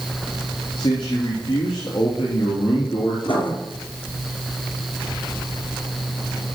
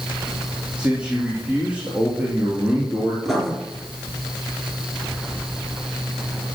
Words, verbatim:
since you refused to open your room door to me.